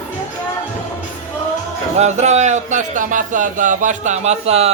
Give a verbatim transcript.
Pozdrawiam od nas ta masa, za wasz ta masa.